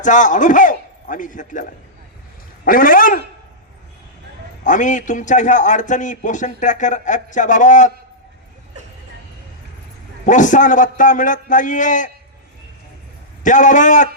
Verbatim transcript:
चा अनुभव आम्ही घेतलेला आहे आणि म्हणून आम्ही तुमच्या ह्या अडचणी पोषण ट्रॅकर ऍपच्या बाबत प्रोत्साहन भत्ता मिळत नाहीये त्याबाबत